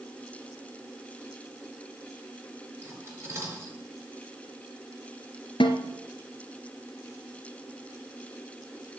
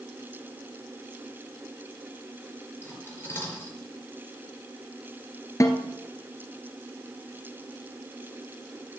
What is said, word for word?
(no speech)